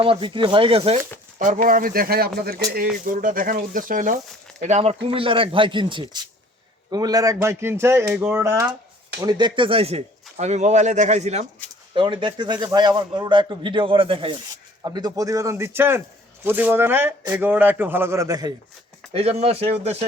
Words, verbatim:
আমার বিক্রি হয়ে গেছে। তারপর আমি দেখাই আপনাদেরকে, এই গরুটা দেখানোর উদ্দেশ্য হলো এটা আমার কুমিল্লার এক ভাই কিনছে, কুমিল্লার এক ভাই কিনছে এই গরুটা, উনি দেখতে চাইছে, আমি মোবাইলে দেখাইছিলাম, তো উনি দেখতে চাইছে ভাই আমার গরুটা একটু ভিডিও করে দেখাই, আপনি তো প্রতিবেদন দিচ্ছেন, প্রতিবেদনে এই গরুটা একটু ভালো করে দেখাই, এই জন্য সেই উদ্দেশ্যে